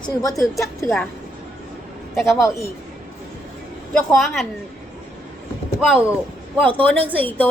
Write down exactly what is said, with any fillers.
ชื่อบ่ถือจักเถื่อแต่ก็เว้าอีกเจ้าของอันเว้าเว้าตัวนึงซื้ออีกตัว